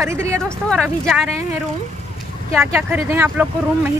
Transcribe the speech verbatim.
खरीद लिया दोस्तों और अभी जा रहे हैं रूम। क्या क्या खरीदे हैं आप लोग को रूम में ही